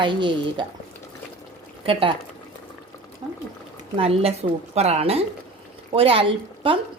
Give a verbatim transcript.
Try ചെയ്യുക കേട്ടോ. നല്ല സൂപ്പറാണ്. ഒരല്പം